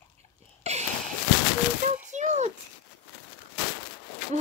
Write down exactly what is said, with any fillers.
He's so cute.